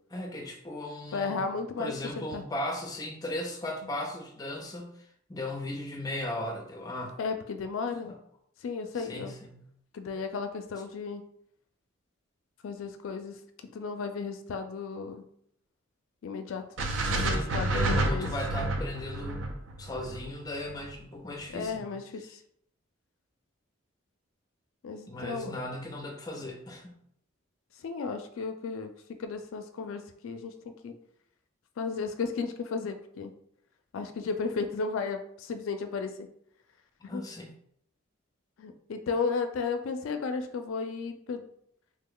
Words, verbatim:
É que é tipo Vai errar um, muito por mais se exemplo, um acertar. passo assim, três, quatro passos de dança, deu um vídeo de meia hora, deu, ah, É, porque demora. tá. Sim, eu sei. Sim, Eu... sim. Que daí é aquela questão de fazer as coisas que tu não vai ver resultado imediato. Vai ver resultado É, como tu vai depois. estar aprendendo sozinho, daí é mais, um pouco mais É, difícil, é né? mais difícil. Mas Mas então, nada que não dê pra fazer. sim, eu acho que o que fica dessa nossa conversa aqui, a gente tem que fazer as coisas que a gente quer fazer, porque acho que o dia perfeito não vai simplesmente aparecer. Ah, sim. Então, até eu pensei agora, acho que eu vou ir pra-